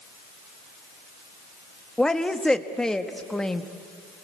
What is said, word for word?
"What is it?" they exclaimed.